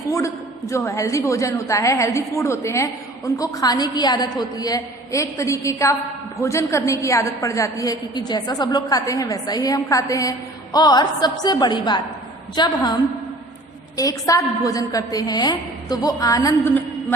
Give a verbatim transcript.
Food जो healthy भोजन होता है, हेल्दी फूड होते हैं, उनको खाने की आदत होती है, एक तरीके का भोजन करने की आदत पड़ जाती है, क्योंकि जैसा सब लोग खाते हैं वैसा ही हम खाते हैं। और सबसे बड़ी बात, जब हम एक साथ भोजन करते हैं तो वो आनंद